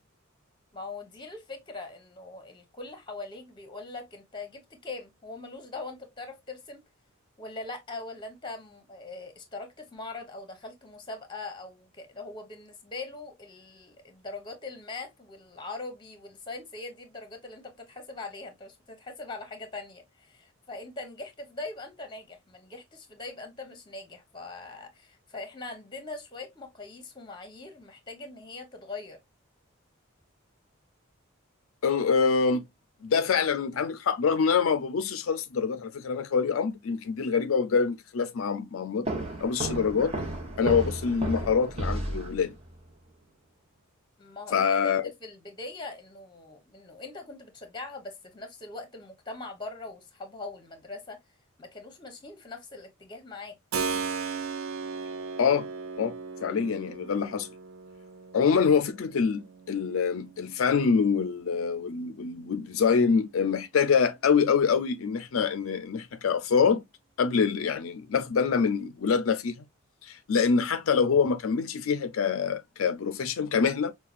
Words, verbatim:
ما هو دي الفكرة، انه الكل حواليك بيقولك انت جبت كام، هو ملوش دعوة انت بتعرف ترسم ولا لأ، ولا انت م- آه، اشتركت في معرض او دخلت مسابقة او ك... هو بالنسبة له ال- الدرجات الماث والعربي والساينس هي دي الدرجات اللي انت بتتحاسب عليها، انت مش بتتحاسب على حاجة تانية. فانت نجحت في ده يبقى انت ناجح، ما نجحتش في ده يبقى انت مش ناجح. ف... فاحنا عندنا شوية مقاييس ومعايير محتاجة ان هي تتغير. أم- أم، ده فعلا انت عندك حق، برغم ان انا ما ببصش خالص الدرجات على فكره. انا كولي امر يمكن دي الغريبه، وده يمكن خلاف مع مع مراتي، ما ببصش درجات، انا ببص للمهارات اللي عند الولاد. ما هو انت قلت في البداية انه انه انت كنت بتشجعها، بس في نفس الوقت المجتمع بره واصحابها والمدرسة ما كانوش ماشيين في نفس الاتجاه معاك. اه اه فعليا يعني ده اللي حصل. عموما هو فكره ال ال الفن وال وال وال- والديزاين محتاجه قوي قوي قوي ان احنا ان ان احنا كافراد قبل ال- يعني ناخد بالنا من ولادنا فيها، لان حتى لو هو ما كملش فيها ك كبروفيشن كمهنه،